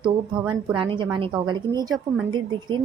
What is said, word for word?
तो भवन पुराने ज़माने का होगा, लेकिन ये जो आपको मंदिर दिख रही है